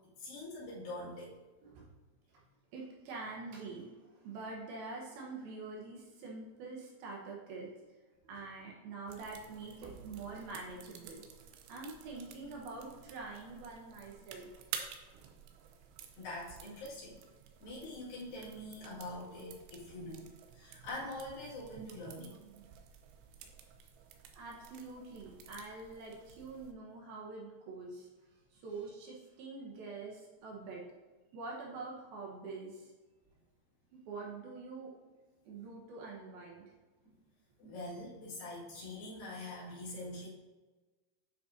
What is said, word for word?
It seems a bit daunting. It can be, but there are some really simple starter kits and now that make it more manageable. I'm thinking about trying one myself. That's interesting. Maybe you can tell me about it if you do. I'm always open to learning. Absolutely. I'll let you know how it goes. So, shifting gears a bit, what about hobbies? What do you do to unwind? Well, besides reading, I have recently